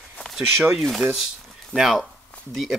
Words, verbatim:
to show you this. Now, the